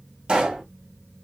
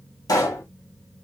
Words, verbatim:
(no speech)